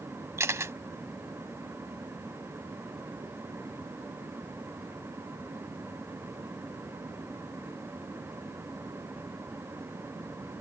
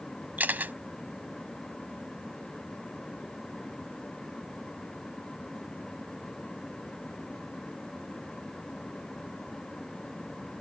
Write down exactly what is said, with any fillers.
(no speech)